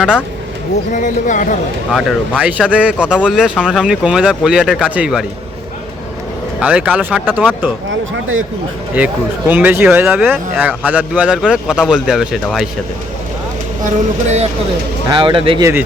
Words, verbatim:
আঠারো। ভাইয়ের সাথে কথা বললে সামনাসামনি কমে যায়, পলিহাটের কাছেই বাড়ি। আর ওই কালো ষাটটা তোমার তো? একুশ। কম বেশি হয়ে যাবে, হাজার দু হাজার করে কথা বলতে হবে সেটা ভাইয়ের সাথে। হ্যাঁ ওটা দেখিয়ে দিচ্ছি।